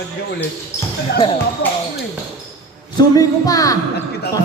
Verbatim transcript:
Ulit. Sumiko pa!